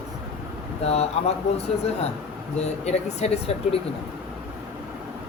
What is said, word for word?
তা আমাকে বলছে যে হ্যাঁ, যে এটা কি স্যাটিসফ্যাক্টরি কিনা।